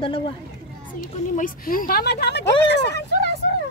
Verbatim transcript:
Dalawa. Sige ko ni Moise. Tama, tama. Dito na sa Hansura, Hansura.